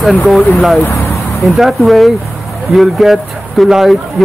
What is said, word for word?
and goal in life. In that way, you'll get to light